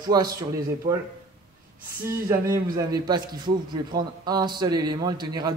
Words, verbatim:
poids sur les épaules. Si jamais vous n'avez pas ce qu'il faut, vous pouvez prendre un seul élément, il tenir à